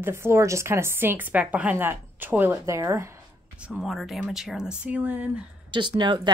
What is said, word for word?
the floor just kind of sinks back behind that toilet there. Some water damage here on the ceiling. Just note that